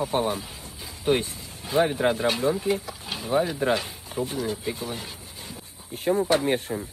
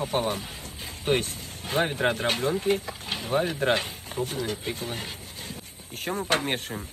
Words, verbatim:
пополам. То есть два ведра дробленки, два ведра рубленой тыквы. Еще мы подмешиваем